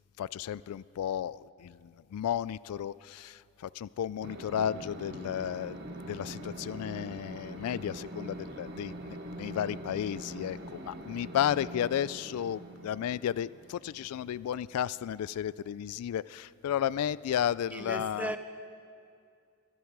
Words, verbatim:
faccio sempre un po' il monitoro, faccio un po' un monitoraggio del, della situazione media a seconda del, dei, nei vari paesi, ecco. Ma mi pare che adesso la media, dei, forse ci sono dei buoni cast nelle serie televisive, però la media della...